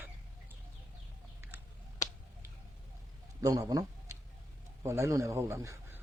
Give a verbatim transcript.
Đông nào nó còn lấy luôn này mà không làm